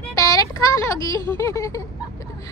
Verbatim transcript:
Parrot खा लोगी।